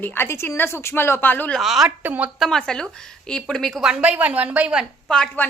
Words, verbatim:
అతి చిన్న సూక్ష్మ లోపాలు లాట్ మొత్తం అసలు ఇప్పుడు మీకు one by one one by one part one